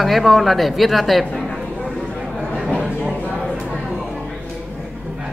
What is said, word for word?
Evo là để viết ra tệp.